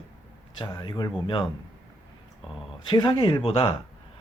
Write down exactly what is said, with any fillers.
자, 이걸 보면 어, 세상의 일보다